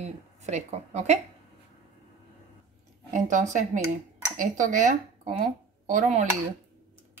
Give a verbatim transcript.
fresco, ¿ok? Entonces miren, esto queda como oro molido.